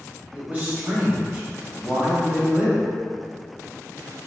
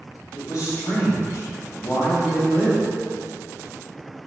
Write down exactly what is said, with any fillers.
It was strange. Why did they live?